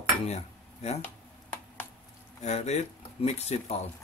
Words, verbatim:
ya. Add it, mix it all.